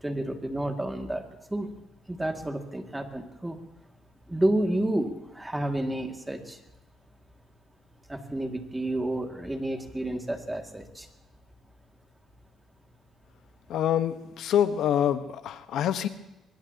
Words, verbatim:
twenty rupee note on that. So that sort of thing happened. So do you have any such affinity or any experiences as such? Um, so uh, I have seen